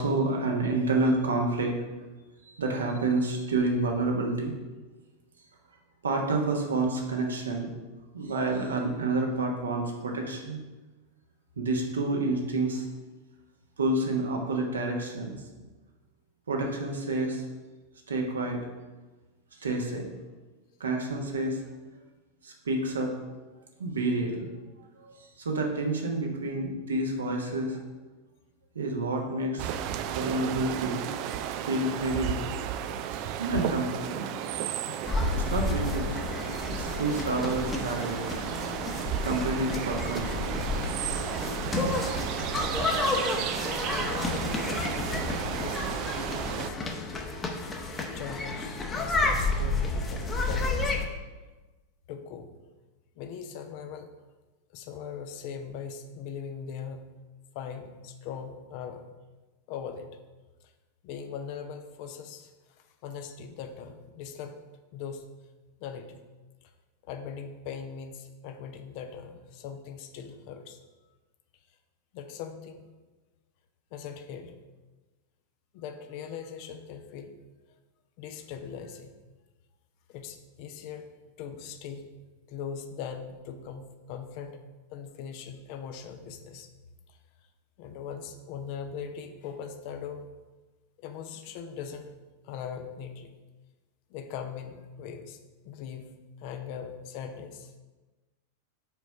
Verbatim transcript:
also an internal conflict that happens during vulnerability. Part of us wants connection, while an- another part wants protection. These two instincts pulls in opposite directions. Protection says, stay quiet, stay safe. Connection says, speaks up, be real. So the tension between these voices is what makes vulnerability feel heavy and uncomfortable. It's not easy. It's too shallow and shallow, completely proper. Challenges to cope. Many survival survivors say by s- believing they are fine, strong, or over it. Being vulnerable forces honesty that uh, disrupt those narratives. Admitting pain means admitting that uh, something still hurts, that something hasn't healed. That realization can feel destabilizing. It's easier to stay close than to conf- confront unfinished emotional business. And once vulnerability opens the door, emotion doesn't arrive neatly. They come in waves grief, anger, sadness,